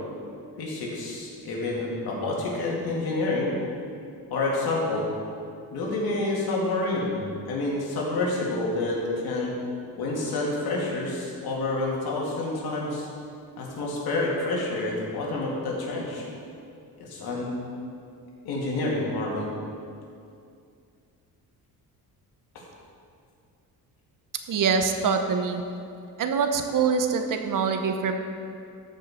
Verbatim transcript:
physics, even robotic and engineering. For example, building a submarine, I mean submersible that can withstand pressures over one thousand times atmospheric pressure at the bottom of the trench. It's an engineering marvel. Yes, totally. And what's cool is the technology for